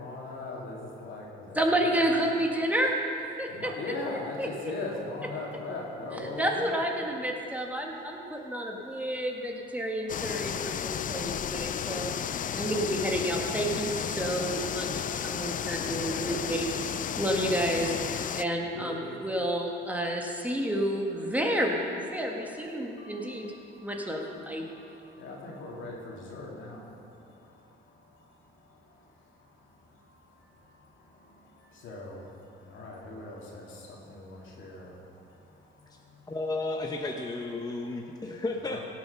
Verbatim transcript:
Wow, this is like... Somebody gonna cook me dinner? Yeah, that's it. That's what I'm in the midst of. I'm, I'm putting on a big vegetarian curry for this today, so I'm going to be heading out. Thank you so much. I'm going to start doing this. Love you guys, and um, we'll uh, see you very, very soon indeed. Much love. Bye. Yeah, I think we're ready for dessert now. So, all right, who else has something they want to share? Uh, I think I do.